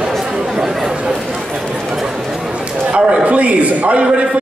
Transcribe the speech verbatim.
All right, please, are you ready for